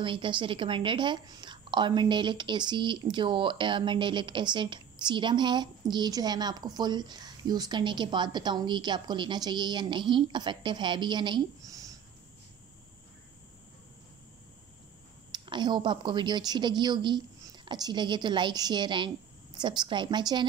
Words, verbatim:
वहीं तरफ से रिकमेंडेड है। और मंडेलिक एसी जो मंडेलिक एसिड सीरम है ये जो है मैं आपको फुल यूज़ करने के बाद बताऊंगी कि आपको लेना चाहिए या नहीं, इफ़ेक्टिव है भी या नहीं। आई होप आपको वीडियो अच्छी लगी होगी। अच्छी लगे तो like share and subscribe my channel.